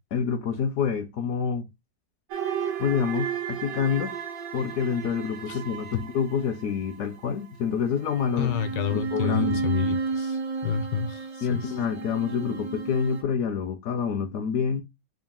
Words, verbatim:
el grupo se fue como, pues digamos, achicando, porque dentro del grupo se tienen otros grupos y así tal cual. Siento que eso es lo malo de Ah, cada un uno grupo tiene sus grande. amiguitos. Ajá, Y al sí, sí. final quedamos un grupo pequeño, pero ya luego cada uno también.